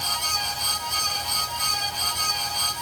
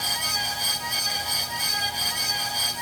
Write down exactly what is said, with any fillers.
(no speech)